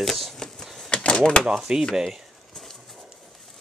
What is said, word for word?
I won it off eBay.